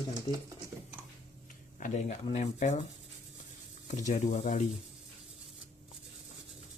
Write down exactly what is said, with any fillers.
nanti ada yang nggak menempel, kerja dua kali.